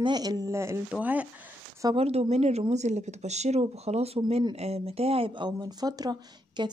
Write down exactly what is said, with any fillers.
الدعاء فبرضو من الرموز اللي بتبشره بخلاصه من متاعب او من فترة كانت